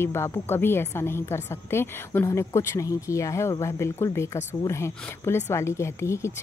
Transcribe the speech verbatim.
बाबू कभी ऐसा नहीं कर सकते, उन्होंने कुछ नहीं किया है और वह बिल्कुल बेकसूर हैं। पुलिस वाली कहती है कि